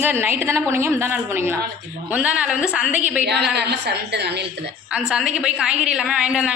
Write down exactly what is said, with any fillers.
நீங்கள் நைட்டு தானே போனீங்க, முந்தா நாள் போனீங்களா? முந்தா நாள் வந்து சந்தைக்கு போயிட்டு வந்தாங்க. சந்தை நன்னிலத்தில் அந்த சந்தைக்கு போய் காய்கறி எல்லாமே வாங்கிட்டு வந்தாங்க.